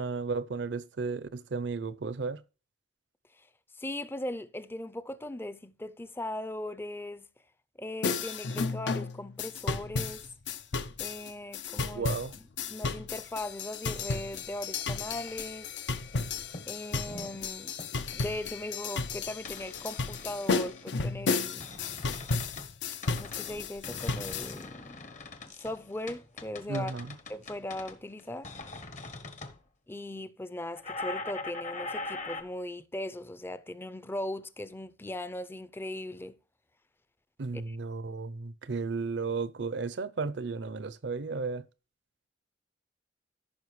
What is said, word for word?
va a poner este, este amigo? ¿Puedo saber? Sí, pues él, él tiene un pocotón de sintetizadores, eh, tiene creo que varios compresores, eh, como Wow. unas interfaces así red de varios canales. em, de hecho me dijo que también tenía el computador, pues con el, ¿cómo es que se dice eso? Con el software que se va Ajá. que fuera a utilizar. Y pues nada, es que sobre todo tiene unos equipos muy tesos, o sea, tiene un Rhodes que es un piano así increíble. Eh, No, qué loco. Esa parte yo no me la sabía, vea.